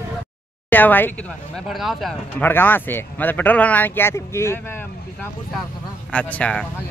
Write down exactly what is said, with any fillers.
क्या भाई? मैं भड़गांव से आया हूँ। भड़गांव से मतलब पेट्रोल भरवाने क्या थे कि? मैं बिशनपुर से आया था ना। अच्छा।